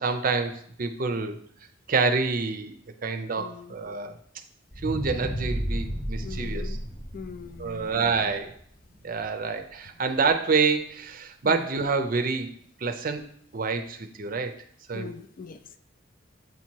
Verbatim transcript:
Sometimes people carry a kind of Mm. uh, huge energy, be mischievous. Mm. Mm. Right. Yeah, right. And that way, but you have very pleasant vibes with you, right? So Mm. Yes.